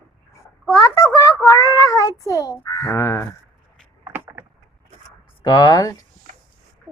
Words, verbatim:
কতগুলো করলা হয়েছে। হ্যাঁ, স্কল্ড